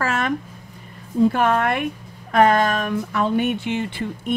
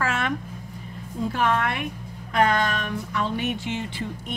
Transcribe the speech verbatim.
from, okay, um, I'll need you to